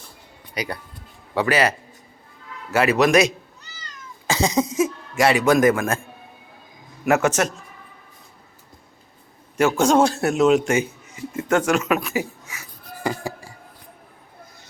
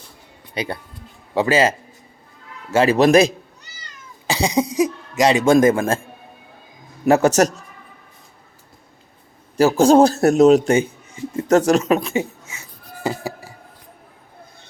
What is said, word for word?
आहे का बाबड्या? गाडी बंद आहे. गाडी बंद आहे म्हणा. नको चल. ते कसं लोळतंय तिथंच लोळतंय.